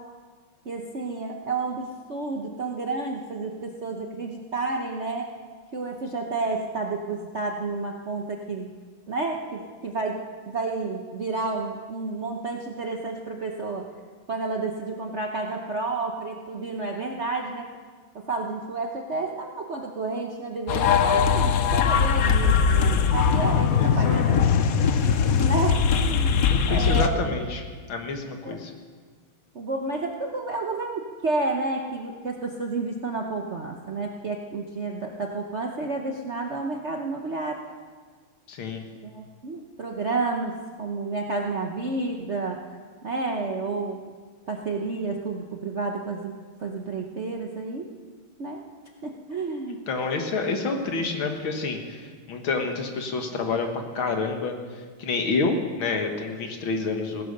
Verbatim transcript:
E assim, é um absurdo tão grande fazer as pessoas acreditarem, né, que o F G T S está depositado numa conta que, né, que, que vai, vai virar um, um montante interessante para a pessoa quando ela decide comprar a casa própria e tudo, e não é verdade, né? Eu falo, gente, o F G T S está numa conta corrente, né? Deveria Isso, exatamente, a mesma coisa. O, mas é porque o governo quer, né, que, que as pessoas investam na poupança, né? Porque o dinheiro da, da poupança ele é destinado ao mercado imobiliário. Sim. Programas como Minha Casa Minha Vida, né? Ou parcerias público-privado com as, com as empreiteiras aí, né? Então, esse é, esse é o triste, né? Porque assim, muita, muitas pessoas trabalham pra caramba, que nem eu, né? Eu tenho vinte e três anos,